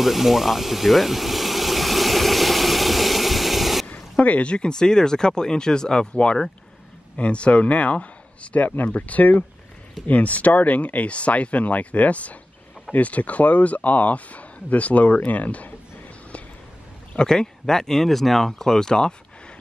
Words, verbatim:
a little bit more on to do it. Okay, as you can see, there's a couple inches of water. And so now, step number two in starting a siphon like this is to close off this lower end. Okay, that end is now closed off.